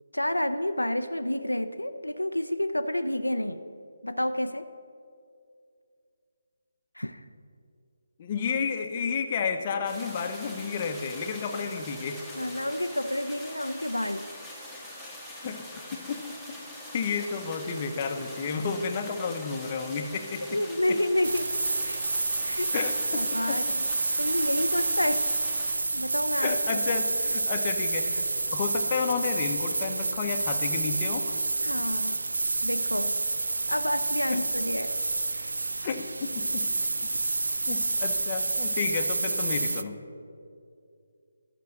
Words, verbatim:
चार आदमी बारिश में भीग रहे थे, लेकिन किसी के कपड़े भीगे नहीं। बताओ कैसे? ये ये क्या है? चार आदमी बारिश में भीग रहे थे लेकिन कपड़े नहीं भीगे। ये तो बहुत ही बेकार होती है, वो बिना कपड़ों के घूम रहे होंगे। अच्छा अच्छा ठीक है, हो सकता है उन्होंने रेनकोट पहन रखा हो या छाते के नीचे हो। देखो अब अच्छा ठीक है, तो फिर तो मेरी सुनो।